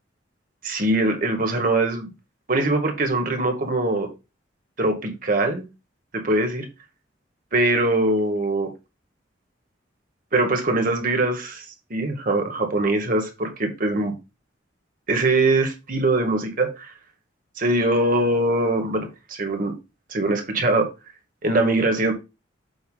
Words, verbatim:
Sí, el, el bossa nova es buenísimo porque es un ritmo como tropical, se puede decir, pero, pero pues con esas vibras sí, ja- japonesas, porque pues ese estilo de música se dio, bueno, según, según he escuchado, en la migración.